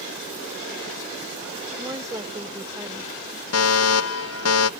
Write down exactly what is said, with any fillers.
Most likely to be silent.